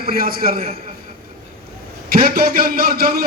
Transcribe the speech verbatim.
प्रयास कर रहे हैं। खेतों के अंदर जंगलों